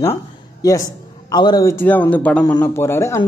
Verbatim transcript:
S அவரை வச்சு தான் வந்து படம் பண்ண போகிறாரு. அண்ட்